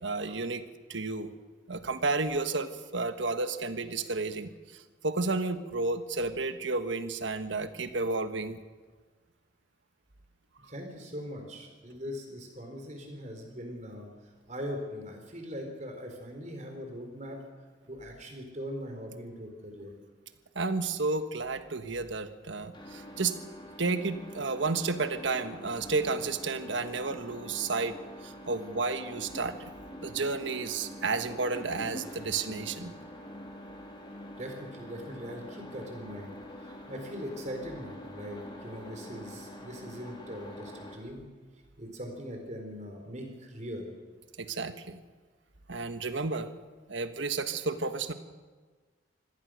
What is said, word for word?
uh, unique to you. Uh, comparing yourself uh, to others can be discouraging. Focus on your growth, celebrate your wins, and uh, keep evolving. Thank you so much. This this conversation has been uh, eye-opening. I feel like uh, I finally have a roadmap to actually turn my hobby into a career. I'm so glad to hear that. Uh, just take it uh, one step at a time, uh, stay consistent, and never lose sight of why you started. The journey is as important as the destination. Definitely, definitely, I'll keep that in mind. I feel excited now. Like you know, this is this isn't uh, just a dream. It's something I can uh, make real. Exactly. And remember, every successful professional